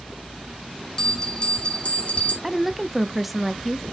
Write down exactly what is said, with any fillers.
I've been looking for a person like you